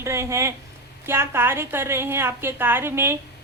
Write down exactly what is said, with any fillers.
रहे हैं, क्या कार्य कर रहे हैं, आपके कार्य में